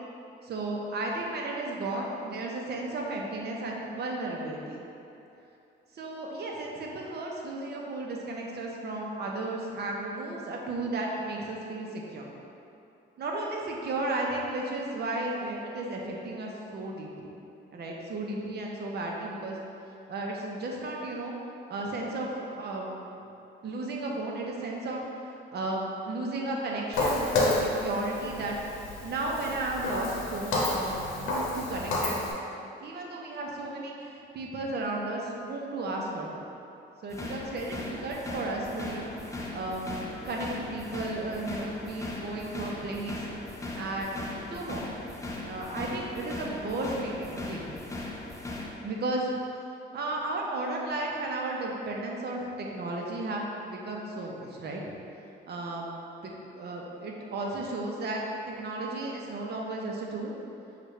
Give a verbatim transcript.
So I think when it is gone, there's a sense of emptiness and vulnerability. So, yes, in simple words, losing a cool disconnects us from others and removes a tool that makes us feel secure. Not only secure, I think, which is why uh, it is affecting us so deeply, right? So deeply and so badly because uh, it's just not, you know, a sense of uh, losing a phone, it is sense of uh, losing a connection or a security that now when I have lost phone, uh, whom to connect and even though we have so many peoples around us whom to ask for help, so it becomes very difficult for us to you know uh, connect to people, uh, you know to be going to a place and to know. uh, I think it is the worst way to take this because uh, our modern life and our dependence of technology have become so much, right? um, bec- uh, it also shows that technology is no longer just a tool.